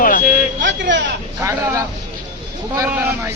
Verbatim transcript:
अकरा